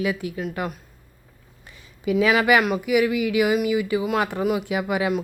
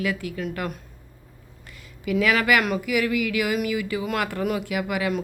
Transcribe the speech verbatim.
എത്തിക്കണം കേട്ടോ. പിന്നെ പറഞ്ഞപ്പോൾ നമുക്ക് ഒരു വീഡിയോയും യൂട്യൂബ് മാത്രം നോക്കിയാൽ പോരാ, നമുക്ക്